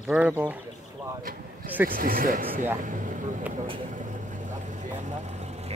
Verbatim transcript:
Convertible. sixty-six, yeah.